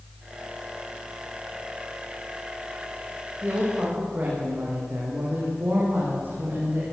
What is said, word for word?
The old Harper Bradley Market there, one of the more models, one of the